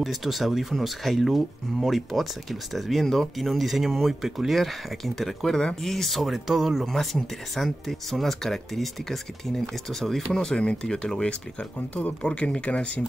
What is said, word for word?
de estos audífonos Hailu Moripods. Aquí lo estás viendo. Tiene un diseño muy peculiar, a quien te recuerda. Y sobre todo lo más interesante son las características que tienen estos audífonos. Obviamente yo te lo voy a explicar con todo, porque en mi canal siempre